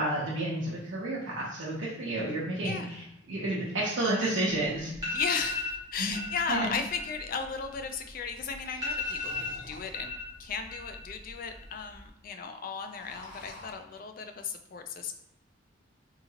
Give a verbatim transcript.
uh, the beginnings of a career path. So good for you. You're making Yeah. y- y- excellent decisions. Yeah. Yeah, I figured a little bit of security because I mean I know that people can do it and can do it, do do it, um, you know, all on their own. But I thought a little bit of a support system